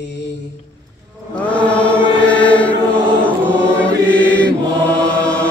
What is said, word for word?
Ave